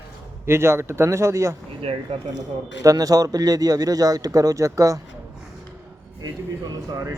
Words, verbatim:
ਇਹ ਜੈਕਟ ਤਿੰਨ ਸੌ ਦੀ ਆ, ਜੈਕਟ ਤਿੰਨ ਸੌ ਰੁਪਏ ਤਿੰਨ ਸੌ ਰੁਪਏ ਦੀ ਆ ਵੀਰੇ। ਜੈਕਟ ਕਰੋ ਚੈੱਕ, ਇਹ 'ਚ ਵੀ ਤੁਹਾਨੂੰ ਸਾਰੇ